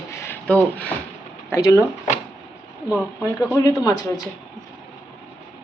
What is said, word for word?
তো তাই জন্য অনেক রকমেরই তো মাছ রয়েছে।